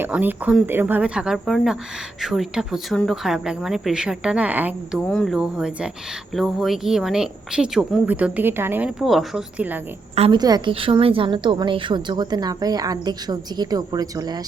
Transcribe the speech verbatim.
অনেকক্ষণ এরকমভাবে থাকার পর না শরীরটা প্রচণ্ড খারাপ লাগে, মানে প্রেশারটা না একদম লো হয়ে যায়, লো হয়ে গিয়ে মানে সেই চোখ মুখ ভিতর দিকে টানে, মানে পুরো অস্বস্তি লাগে। আমি তো এক এক সময় জানো তো মানে এই সহ্য করতে না পারে অর্ধেক সবজি কেটে ওপরে চলে আসি।